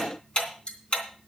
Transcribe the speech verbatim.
(no speech)